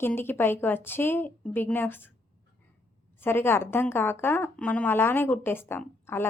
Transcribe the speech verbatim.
కిందికి పైకి వచ్చి బిగినర్స్ సరిగా అర్థం కాక మనం అలానే కుట్టేస్తాం. అలా